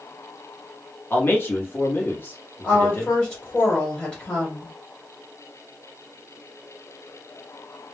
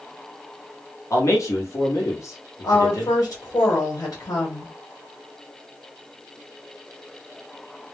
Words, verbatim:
I'll mate you in four moves. Our first quarrel had come.